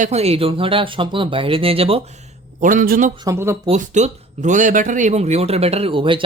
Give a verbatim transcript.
এখন এই ড্রোন ক্যামেরাটা সম্পূর্ণ বাইরে নিয়ে যাব। ওড়ানোর জন্য সম্পূর্ণ প্রস্তুত। ড্রোনের ব্যাটারি এবং রিমোটের ব্যাটারি উভয়